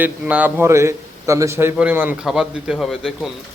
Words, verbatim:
পেট না ভরে তাহলে সেই পরিমাণ খাবার দিতে হবে। দেখুন